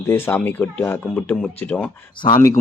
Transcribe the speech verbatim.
சாமி கொட்டு கும்பிட்டு முடிச்சிட்டோம். சாமி